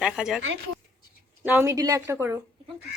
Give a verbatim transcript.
দেখা যাক। নাও মিডিলে একটা করো।